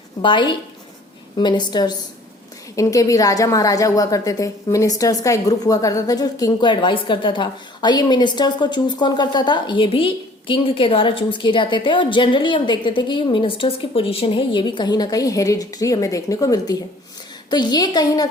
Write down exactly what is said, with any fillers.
By ministers. इनके भी राजा महाराजा हुआ करते थे, मिनिस्टर्स का एक ग्रुप हुआ करता था जो किंग को एडवाइस करता था। और ये मिनिस्टर्स को चूज कौन करता था? ये भी किंग के द्वारा चूज किए जाते थे। और जनरली हम देखते थे कि ये मिनिस्टर्स की पोजीशन है, ये भी कहीं ना कहीं हेरिडिटरी हमें देखने को मिलती है। तो ये कहीं ना